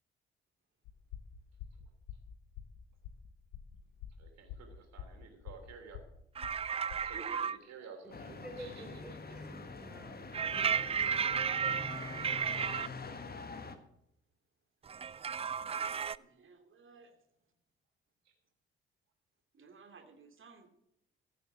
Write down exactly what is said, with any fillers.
They can't cook at this time. They need to call carry out. So they need to carry out something. They're gonna have to do something.